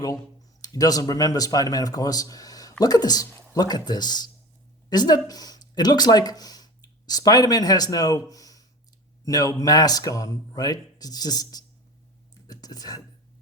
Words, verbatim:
He doesn't remember Spider-Man, of course. Look at this. Look at this. Isn't it? It looks like Spider-Man has no no mask on, right? It's just... It, it,